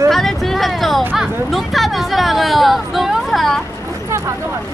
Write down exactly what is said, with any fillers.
다들 들으셨죠? 아, 녹차 드시라고요. 녹차. 녹차 가져갈게요.